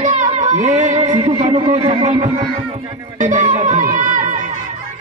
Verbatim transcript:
ये सिद्धू कानू को जंगल में